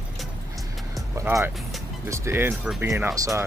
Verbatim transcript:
But all right, this is the end for being outside.